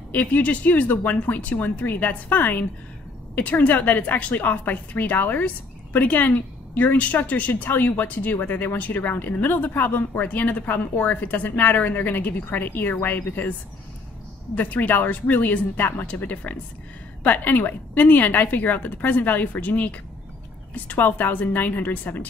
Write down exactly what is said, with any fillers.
If you just use the one point two one three, that's fine. It turns out that it's actually off by three dollars. But again, your instructor should tell you what to do, whether they want you to round in the middle of the problem or at the end of the problem, or if it doesn't matter and they're going to give you credit either way, because the three dollars really isn't that much of a difference. But anyway, in the end, I figure out that the present value for Janique is twelve thousand nine hundred seventeen dollars.